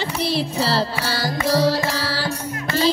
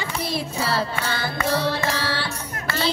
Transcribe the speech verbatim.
शिक्षक आंदोलन